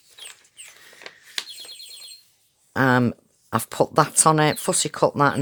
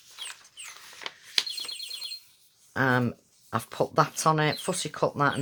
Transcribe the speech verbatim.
Um, I've put that on it, fussy cut that